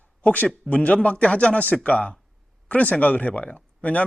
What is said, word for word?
혹시 문전박대하지 않았을까 그런 생각을 해봐요. 왜냐하면